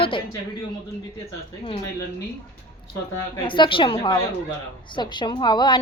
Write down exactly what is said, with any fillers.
त्यांच्या व्हिडिओ मधून बी तेच असतं की महिलांनी स्वतः सक्षम व्हावं सक्षम व्हावं